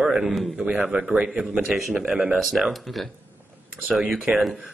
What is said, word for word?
and we have a great implementation of M M S now. Okay. So you can